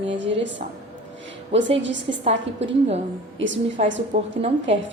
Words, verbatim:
minha direção. Você diz que está aqui por engano. Isso me faz supor que não quer